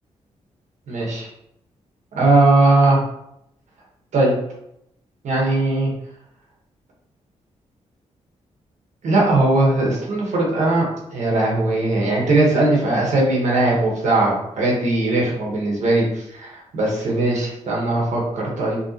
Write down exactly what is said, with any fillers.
ماشي. آه طيب، يعني لا، هو ستاندفورد انا يا لهوي، يعني انت جاي تسألني في اسامي ملاعب وبتاع، الحاجات دي رخمة بالنسبة لي. بس ماشي، استنى هفكر طيب.